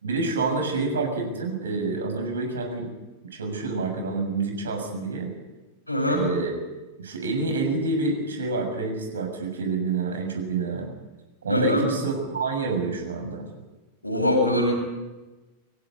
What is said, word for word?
Bir de şu anda şeyi fark ettim. Eee, az önce böyle kendim çalışıyordum arkadan hani müzik çalsın diye. Hı-hı. Eee, şu en iyi elli diye bir şey var, playlist var Türkiye'de dinlenen, en çok dinlenen. Onda ikinci Hı-hı. sırada falan yer alıyor şu anda. Oha o kadar.